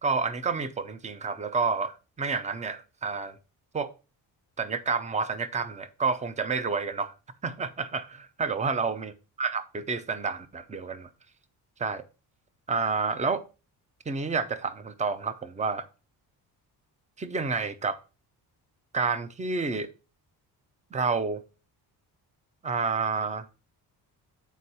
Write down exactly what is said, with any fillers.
ก็อันนี้ก็มีผลจริงๆครับแล้วก็ไม่อย่างนั้นเนี่ยอ่าพวกศัลยกรรมหมอศัลยกรรมเนี่ยก็คงจะไม่รวยกันเนาะถ้าเกิดว่าเรามีมาตรฐาน beauty standard แบบเดียวกันหมดใช่อ่าแล้วทีนี้อยากจะถามคุณตองครับผมว่าคิดยังไงกับการที่เราอ่า